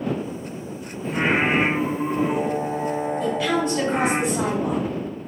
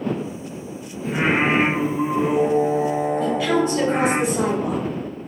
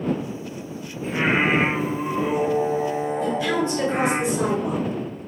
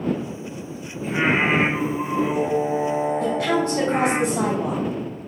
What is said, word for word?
He pounced across the sidewalk.